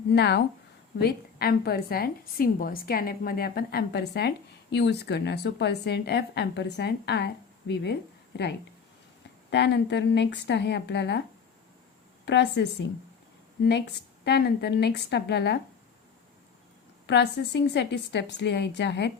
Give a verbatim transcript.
Now with ampersand symbol. स्कॅनएपमध्ये आपण ampersand use करणार. So percent F ampersand R we will write. त्यानंतर next आहे आपल्याला प्रोसेसिंग. नेक्स्ट त्यानंतर नेक्स्ट आपल्याला प्रोसेसिंगसाठी स्टेप्स लिहायचे आहेत.